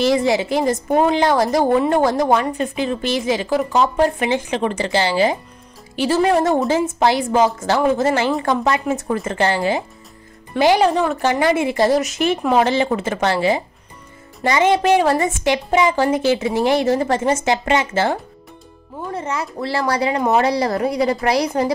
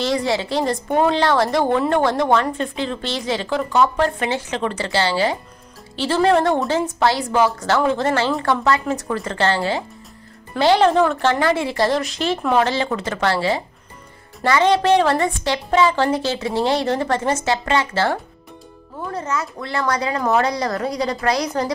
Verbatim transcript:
ருபீஸ்ல இருக்கு. இந்த ஸ்பூன்லாம் வந்து ஒன்று வந்து ஒன் ஃபிஃப்டி ருபீஸ்ல இருக்கு. ஒரு காப்பர் ஃபினிஷ்ல கொடுத்துருக்காங்க. இதுவுமே வந்து உடன் ஸ்பைஸ் பாக்ஸ் தான். உங்களுக்கு வந்து நைன் கம்பார்ட்மெண்ட்ஸ் கொடுத்துருக்காங்க. மேலே வந்து உங்களுக்கு கண்ணாடி இருக்காது, ஒரு ஷீட் மாடலில் கொடுத்துருப்பாங்க. நிறைய பேர் வந்து ஸ்டெப் ரேக் வந்து கேட்டிருந்தீங்க. இது வந்து பார்த்தீங்கன்னா ஸ்டெப் ரேக் தான். மூணு ரேக் உள்ள மாதிரியான மாடலில் வரும். இதோட ப்ரைஸ் வந்து